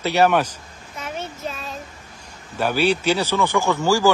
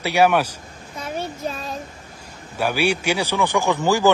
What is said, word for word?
¿Te llamas? David Yael. David, tienes unos ojos muy bonitos.